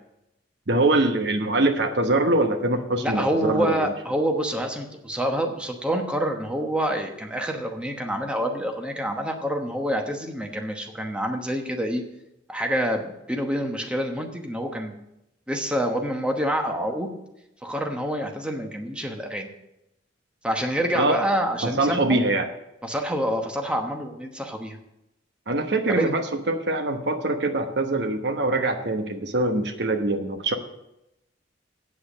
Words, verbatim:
ده هو ال- المؤلف اعتذر له ولا تامر حسني لا اللي اعتذر هو له ولا مش؟ هو بص، بهاء سلط- بهاء سلطان قرر ان هو كان اخر اغنيه كان عاملها او قبل الاغنيه كان عاملها، قرر ان هو يعتزل ما يكملش، وكان عامل زي كده ايه، حاجه بينه وبين المشكله المنتج ان هو كان لسه وضع ماضي معاه عقود، فقرر ان هو يعتزل ما يكملش في الاغاني، فعشان يرجع اه، بقى عشان فصالحوا بيها يسامحهم. يعني. فصالحه فصالحه عمل اغنيه صالحه بيها. انا فاكر ان بهاء سلطان فعلا فتره كده اعتزل الغنى ورجع تاني، كان بسبب المشكله دي يعني، هو شخص